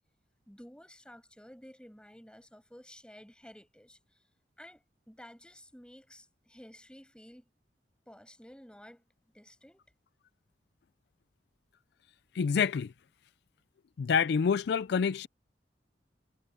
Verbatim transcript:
Those structures, they remind us of a shared heritage, and that just makes history feel personal, not distant. Exactly. That emotional connection